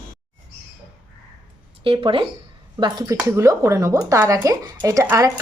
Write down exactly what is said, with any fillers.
এরপরে বাকি পিঠেগুলো করে নেব। তার আগে এটা আর